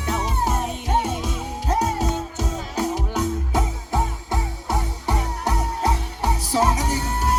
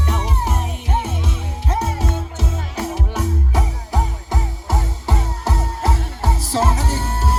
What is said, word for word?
สองนาที